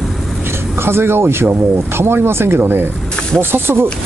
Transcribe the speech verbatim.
風が多い日はもうたまりませんけどね、もう早速